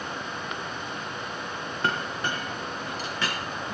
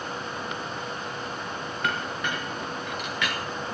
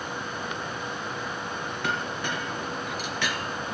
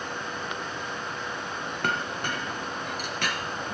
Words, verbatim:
(no speech)